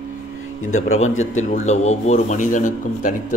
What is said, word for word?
இந்த பிரபஞ்சத்தில் உள்ள ஒவ்வொரு மனிதனுக்கும் தனித்த